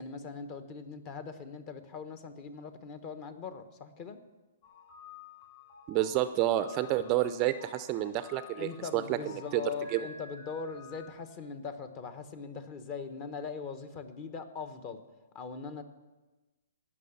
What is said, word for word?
يعني مثلا انت قلت لي ان انت هدف ان انت بتحاول مثلا تجيب مراتك ان هي تقعد معاك بره، صح كده؟ بالظبط اه فانت بتدور ازاي تحسن من دخلك اللي انت يسمح لك انك تقدر بالظبط تجيبه. انت بتدور ازاي تحسن من دخلك. طب احسن من دخلي ازاي؟ ان انا الاقي وظيفة جديدة افضل، او ان انا